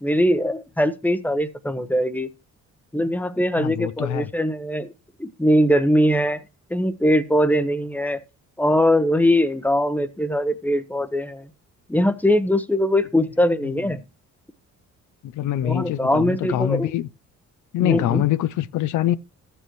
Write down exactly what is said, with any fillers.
मेरी हेल्थ पे ही सारी खत्म हो जाएगी। मतलब यहाँ पे हर हाँ जगह वो तो है। पॉल्यूशन है, इतनी गर्मी है, कहीं पेड़ पौधे नहीं है। और वही गांव में इतने सारे पेड़ पौधे हैं, यहाँ तो एक दूसरे को कोई पूछता भी नहीं है। मतलब मैं मेन और चीज गांव बताऊँ में ना, तो गाँव में देखो। भी, नहीं नहीं, गाँव हम्म, में भी कुछ कुछ परेशानी